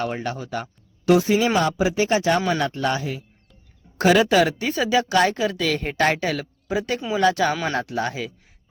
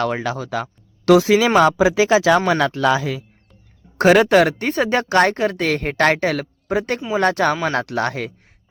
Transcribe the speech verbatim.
आवडला होता. तो सिनेमा प्रत्येकाच्या मनातला आहे. खरं तर ती सध्या काय करते हे टायटल प्रत्येक मुलाच्या मनातलं आहे.